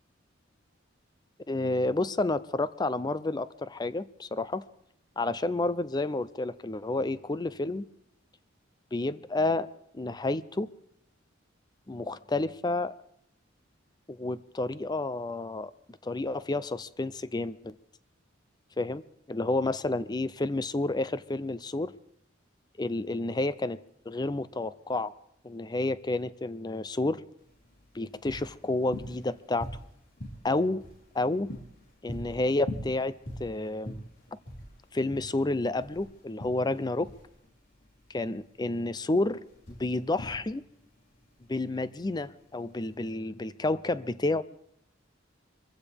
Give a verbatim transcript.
إيه، بص انا اتفرجت على مارفل اكتر حاجة بصراحة. علشان مارفل زي ما قلت لك اللي هو ايه، كل فيلم بيبقى نهايته مختلفة، وبطريقة بطريقة فيها سسبنس جامد. فاهم؟ اللي هو مثلا ايه، فيلم ثور، اخر فيلم لثور، ال- النهاية كانت غير متوقعة. النهاية كانت ان ثور بيكتشف قوة جديدة بتاعته، او او النهاية بتاعت آم، فيلم ثور اللي قبله اللي هو راجناروك، كان ان ثور بيضحي بالمدينة او بال بال بالكوكب بتاعه